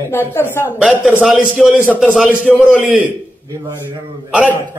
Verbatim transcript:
बहत्तर साल बहत्तर साल इसकी होली, सत्तर साल इसकी उम्र होली। अरे